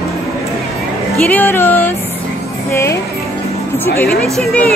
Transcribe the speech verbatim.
Giriyoruz ve küçük evin içindeyiz.